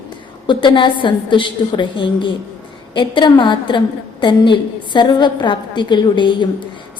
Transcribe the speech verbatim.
उतना संतुष्ट रहेंगे. എത്രമാത്രം തന്നിൽ സർവപ്രാപ്തികളുടെയും